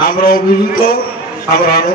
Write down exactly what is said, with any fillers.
আমরা অভিভূত, আমরা